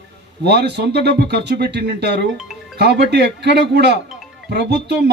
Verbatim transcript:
వారి సొంత డబ్బు ఖర్చు పెట్టి ఉంటారు. కాబట్టి ఎక్కడ కూడా ప్రభుత్వం